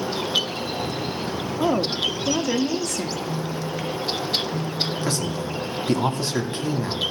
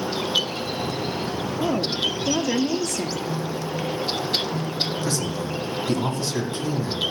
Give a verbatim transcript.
Oh, rather amazing. Listen, the officer came out.